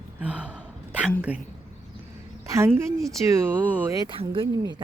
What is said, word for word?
어, 당근. 당근이죠. 예, 당근입니다.